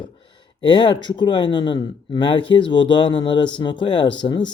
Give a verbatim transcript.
Eğer çukur aynanın merkez ve odağının arasına koyarsanız